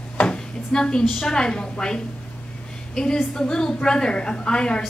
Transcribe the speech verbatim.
It's nothing shut-eye won't wipe. It is the little brother of I R